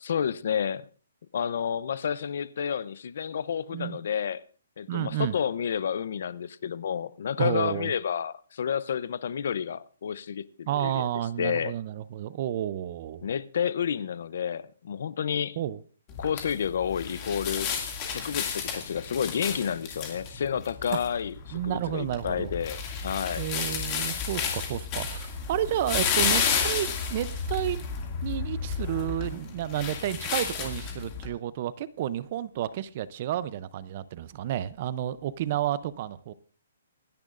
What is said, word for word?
そうですね。あの、まあ、最初に言ったように自然が豊富なのうん。で、えっと、まあ、うんうん。外を見れば海なんですけども、中側を見おー。れば、それはそれでまた緑が生い茂っているエリアでああ、しなるほど、て、なるほど。おー。熱帯雨林なので、もう本当におー。降水量が多いイコール、植物たちがすごい元気なんですよね。背のあ、高い植なるほど、物がいっなるほど。ぱいで、はい。えー、そうっすか、そうっすか。あれじゃあ、えっと、熱帯、熱帯に位置する、な、まあ、熱帯に近いところに位置するっていうことは、結構日本とは景色が違うみたいな感じになってるんですかね。あの、沖縄とかの方